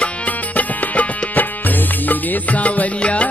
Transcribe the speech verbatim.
रे सांवरिया